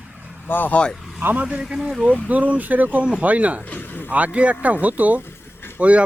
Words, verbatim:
বা হয়? আমাদের এখানে রোগ ধরুন সেরকম হয় না, আগে একটা হতো, ওই